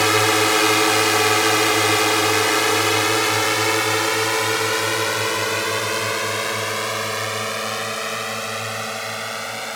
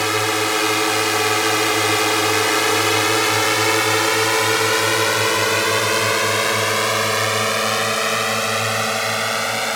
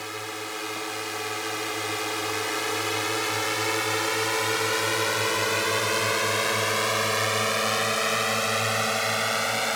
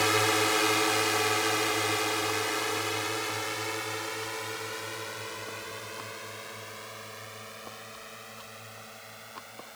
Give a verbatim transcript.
(no speech)